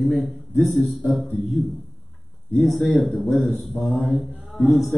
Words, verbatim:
Amen. This is up to you. He didn't say if the weather's fine. He didn't say